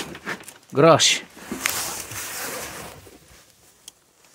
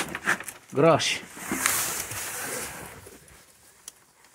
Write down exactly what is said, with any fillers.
Grosh.